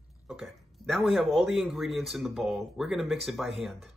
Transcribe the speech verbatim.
Okay, now we have all the ingredients in the bowl. We're gonna mix it by hand.